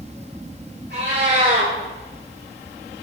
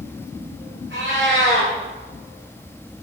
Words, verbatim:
(no speech)